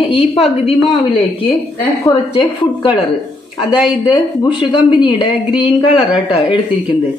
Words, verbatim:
ഈ പകുതി മാവിലേക്ക് കുറച്ച് ഫുഡ് കളർ, അതായത് ബുഷ് കമ്പനിയുടെ ഗ്രീൻ കളർ ആട്ടോ എടുത്തിരിക്കുന്നത്.